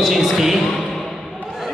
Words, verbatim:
Ziński.